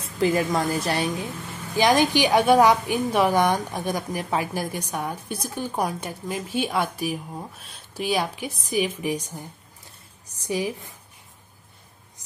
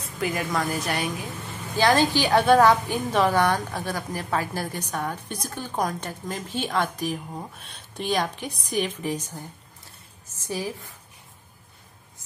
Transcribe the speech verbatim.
Period माने जाएंगे। यानी कि अगर आप इन दौरान अगर अपने पार्टनर के साथ फिजिकल कांटेक्ट में भी आते हो तो ये आपके सेफ डेज हैं। सेफ